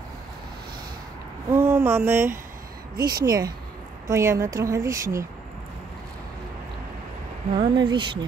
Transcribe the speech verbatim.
O, mamy wiśnie. Pojemy trochę wiśni. Mamy wiśnie.